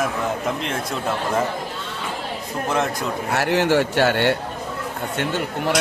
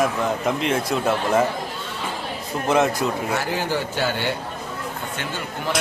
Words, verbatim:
இப்போ தம்பி வச்சு விட்டாப்புல சூப்பராக வச்சு விட்ருங்க. அரவிந்த் வச்சாரு, செந்தில் குமரன்